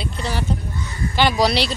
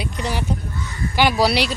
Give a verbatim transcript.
देखिदमा तो कौन बनई